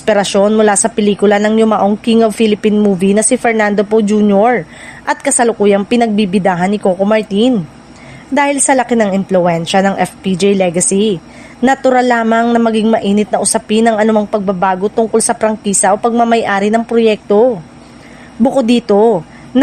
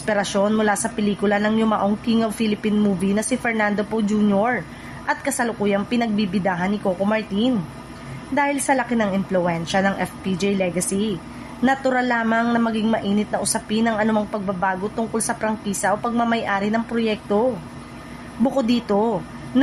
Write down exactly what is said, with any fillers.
Inspirasyon mula sa pelikula ng yumaong King of Philippine Movie na si Fernando Poe Junior at kasalukuyang pinagbibidahan ni Coco Martin. Dahil sa laki ng impluwensya ng F P J legacy, natural lamang na maging mainit na usapin ang anumang pagbabago tungkol sa prangkisa o pagmamayari ng proyekto. Bukod dito,